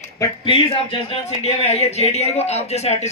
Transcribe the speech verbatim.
but please आप just dance India में आइए, जेडीआई को आप जैसे आर्टिस्ट